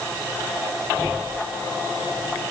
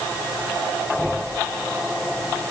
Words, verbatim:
(no speech)